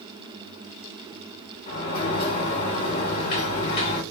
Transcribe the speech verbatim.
(no speech)